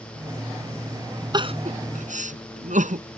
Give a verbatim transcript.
No.